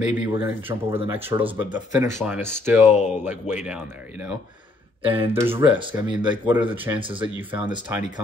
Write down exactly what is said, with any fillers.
maybe we're going to jump over the next hurdles, but the finish line is still like way down there, you know? And there's risk. I mean, like, what are the chances that you found this tiny company